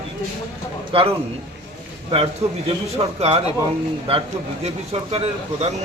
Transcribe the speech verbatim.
কারণ ব্যর্থ বিজেপি সরকার এবং ব্যর্থ বিজেপি সরকারের প্রধান